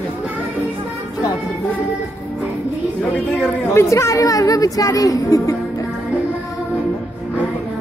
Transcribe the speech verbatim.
पिचकारी मार पिचकारी